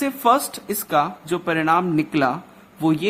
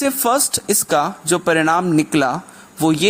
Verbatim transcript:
से फर्स्ट इसका जो परिणाम निकला वो ये